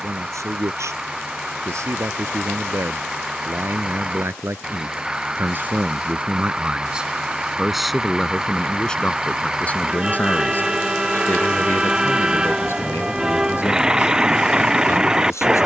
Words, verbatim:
when I say which, to see that which is on the bed, lying there black like ink, confirmed within my eyes. Or a civil letter from an English doctor practicing in Buenos Aires, stating that he had attended the latest male group of his illness, and of the decision